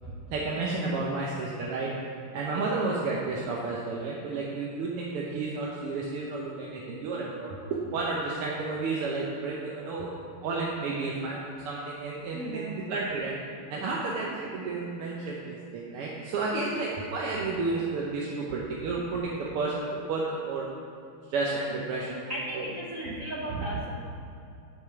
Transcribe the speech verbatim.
Like I mentioned about my sister, right? And my mother was get pissed off as well, right? Like, if you think that he is not serious, he is not doing anything, you are a fraud. Why not just send him a visa, like bring, you know, call him, maybe find him something in in, in the country, right? And after that, she didn't mention this thing, right? So again, like, why are you doing the, this stupid thing? You're putting the person to further more stress and depression. I think it is a little about us.